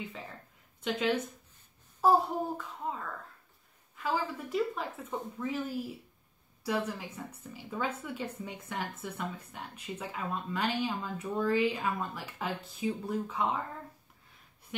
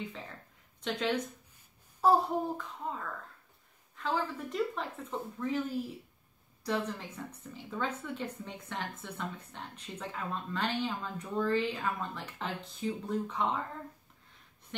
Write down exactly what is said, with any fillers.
fair, such as a whole car. However, the duplex is what really doesn't make sense to me. The rest of the gifts make sense to some extent. She's like, I want money, I want jewelry, I want like a cute blue car.